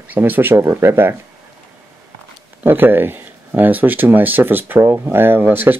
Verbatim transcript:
So let me switch over. Right back. Okay, I switched to my Surface Pro. I have a Sketch